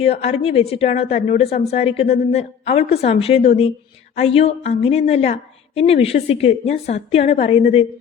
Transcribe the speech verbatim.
അറിഞ്ഞു വെച്ചിട്ടാണോ തന്നോട് സംസാരിക്കുന്നതെന്ന് അവൾക്ക് സംശയം തോന്നി. അയ്യോ, അങ്ങനെയൊന്നുമല്ല, എന്നെ വിശ്വസിക്ക്, ഞാൻ സത്യമാണ് പറയുന്നത്.